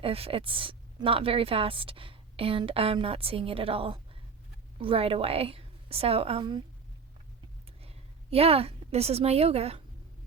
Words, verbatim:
if it's not very fast and I'm not seeing it at all right away. So, um, yeah, this is my yoga.